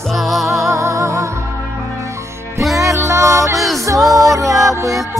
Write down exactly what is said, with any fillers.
Perla me zora me